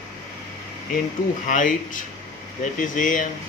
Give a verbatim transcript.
into height, that is A M,